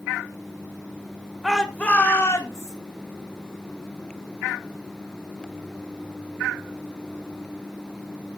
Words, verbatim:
Advance!